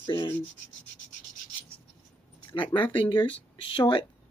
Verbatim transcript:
and like my fingers, short